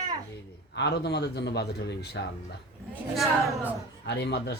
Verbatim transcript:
আরো তোমাদের জন্য বাজেট হবে ইনশাআল্লাহ। আর এই মাদ্রাসা